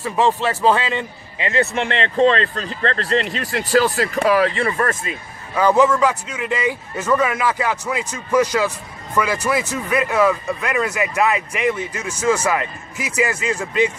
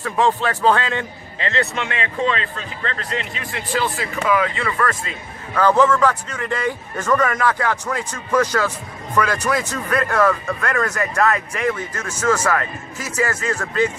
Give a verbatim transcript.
Bo Flex Bohannon, and this is my man Corey from representing Houston Tilson uh, University. Uh, what we're about to do today is we're going to knock out twenty-two push-ups for the twenty-two vet, uh, veterans that died daily due to suicide. P T S D is a big